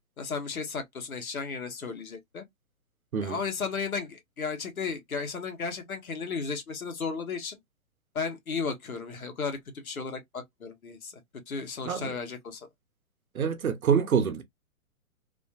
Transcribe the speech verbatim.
Ya sen bir şey saklıyorsun eşyan yerine söyleyecekti. Hı Ya hı. Ama insanların yeniden ge- gerçekte ger- insanların gerçekten kendileriyle yüzleşmesine zorladığı için ben iyi bakıyorum. Yani o kadar da kötü bir şey olarak bakmıyorum niyeyse. Kötü sonuçlar Abi, verecek olsa da. evet evet komik olurdu.